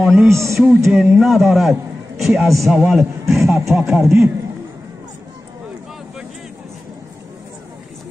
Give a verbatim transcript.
آنی سود ندارد که از اول خطا کردی.